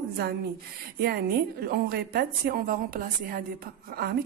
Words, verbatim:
زامي. يعني on répète si on va remplacer هذه par ami